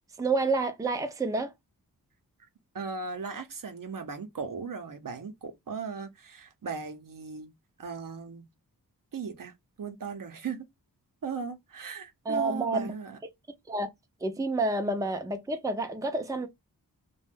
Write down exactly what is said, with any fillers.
Snow White live, live action á? Ờ, live action nhưng mà bản cũ rồi, bản của ờ, bà gì ờ, cái gì ta quên tên rồi. Ờ, ờ, À, bà mà bà cái, cái, là cái phim mà mà mà Bạch Tuyết và gã, gã thợ săn.